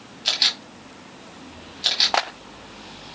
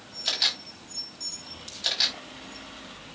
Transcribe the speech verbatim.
(no speech)